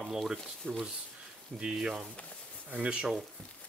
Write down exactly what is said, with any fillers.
loaded. It was the um, initial